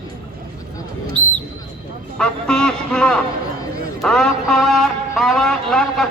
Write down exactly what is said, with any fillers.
बत्तीस किलो एक बावन लाल